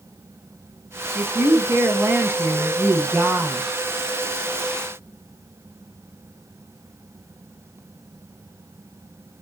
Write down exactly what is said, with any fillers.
If you dare land here, you die.